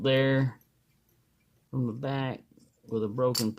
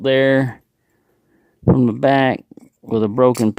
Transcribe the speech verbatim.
there from the back with a broken